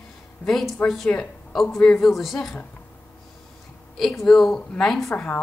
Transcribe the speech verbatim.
weet wat je ook weer wilde zeggen. Ik wil mijn verhaal